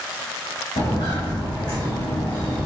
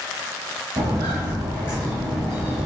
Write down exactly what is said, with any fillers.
(no speech)